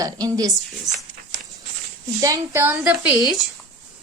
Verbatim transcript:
in this phrase. Then turn the page.